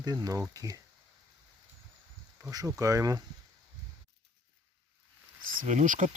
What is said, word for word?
одинокі. Пошукаємо. Свинушка